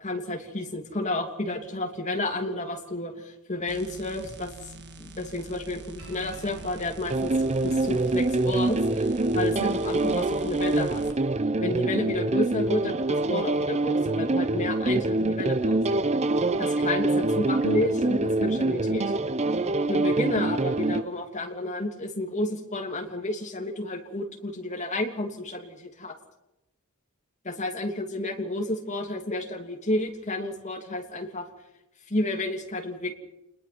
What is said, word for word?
kann es halt fließen. Es kommt aber auch wieder total auf die Welle an oder was du für Wellen surfst. Was, deswegen zum Beispiel ein professioneller Surfer, der hat meistens bis zu sechs Boards, weil es einfach andere so eine Welle hast. Wenn die Welle wieder größer wird, dann wird das Board auch wieder größer, weil du halt mehr Eintritt in die Welle brauchst. Das Kleine ist halt zu wackelig und das kann Stabilität. Für einen Beginner aber wiederum auf der anderen Hand ist ein großes Board am Anfang wichtig, damit du halt gut, gut in die Welle reinkommst und Stabilität hast. Das heißt, eigentlich kannst du dir merken, großes Board heißt mehr Stabilität, kleineres Board heißt einfach viel mehr Wendigkeit und Bewegung.